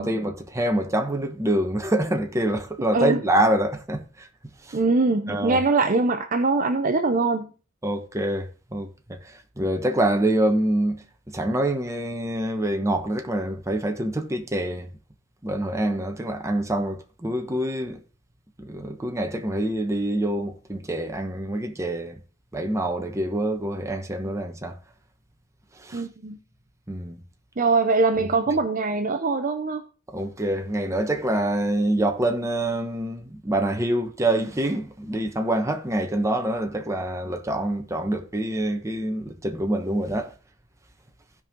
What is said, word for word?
tiên mà thịt heo mà chấm với nước đường này kia là, là thấy Ừ. lạ rồi đó. Ừm, nghe Ờ, nó lạ nhưng mà ăn nó ăn nó lại rất là ngon. ok, ok. Rồi chắc là đi um, sẵn nói nghe về ngọt nữa, chắc là phải phải thưởng thức cái chè bên Hội An nữa, tức là ăn xong rồi cuối cuối cuối ngày chắc là phải đi vô một tiệm chè ăn mấy cái chè bảy màu này kia của của Hội An xem nó là làm sao. Ừm. Ừ. Rồi vậy là mình còn có một ngày nữa thôi đúng không? Ok, ngày nữa chắc là dọt lên ờ, Bà Nà Hills chơi một chuyến, đi tham quan hết ngày trên đó nữa là chắc là là chọn chọn được cái cái lịch trình của mình luôn rồi đó.